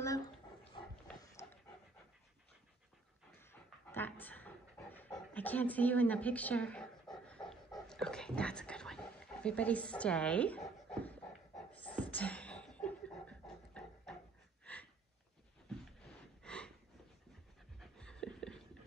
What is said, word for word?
That's, I can't see you in the picture. Okay, that's a good one. Everybody stay. Stay.